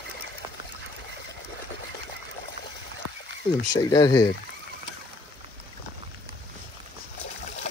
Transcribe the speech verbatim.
Look at him shake that head.